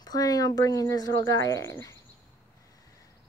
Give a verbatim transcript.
planning on bringing this little guy in.